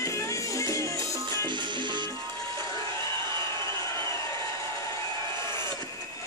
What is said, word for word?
(no speech)